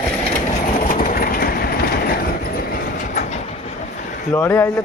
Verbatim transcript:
lorry আইলে